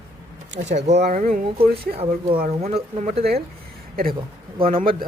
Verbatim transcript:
আচ্ছা গ আর আমি উ করেছি, আবার গ আর উ নম্বরটা দেখেন, এ দেখো গ নম্বর